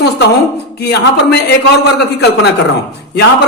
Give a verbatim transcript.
समझता हूं कि यहां पर मैं एक और वर्ग की कल्पना कर रहा हूं। यहां पर